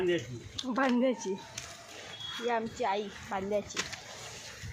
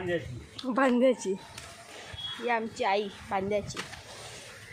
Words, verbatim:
बांद्याची बांद्याची ही आमची आई बांद्याची.